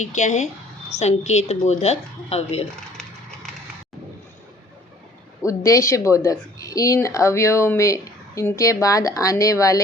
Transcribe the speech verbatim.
क्या है? संकेत बोधक अवयव। उद्देश्य बोधक, इन अवयवों में इनके बाद आने वाले